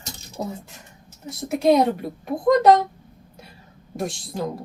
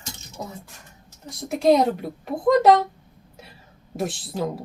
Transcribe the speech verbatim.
От. Що таке я роблю? Погода. Дощ знову.